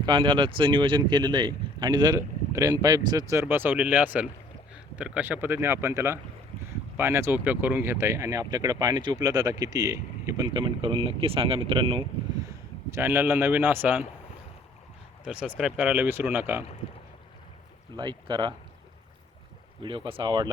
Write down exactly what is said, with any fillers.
कांद्यालाचं नियोजन केलेलं आहे आणि जर रेन पाईपचं चर बसवलेले असेल तर कशा पद्धतीने आपण त्याला पाण्याचा उपयोग करून घेत आहे आणि आपल्याकडे पाण्याची उपलब्धता किती आहे हे पण कमेंट करून नक्की सांगा मित्रांनो. चॅनलला नवीन असाल तर सबस्क्राईब करायला विसरू नका, लाईक करा, व्हिडिओ कसा आवडला